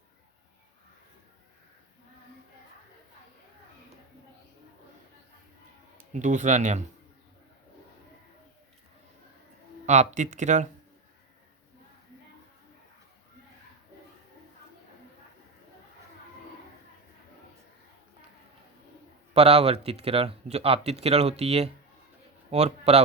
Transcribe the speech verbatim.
दूसरा नियम, आपतित किरण परावर्तित किरण, जो आपतित किरण होती है और परावर्तित